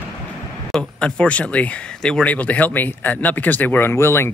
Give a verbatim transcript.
So unfortunately, they weren't able to help me, uh, not because they were unwilling,